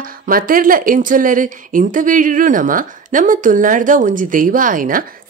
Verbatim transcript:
ಮತ್ತೆರ್ಲ ಎಂಚೊಲ್ಲರು ಇಂತ ವೇಡಿರು ನಮ ನಮ್ಮ ತುಳುನಾಡದ ಒಂಜಿ ದೈವ ಆಯ್ನ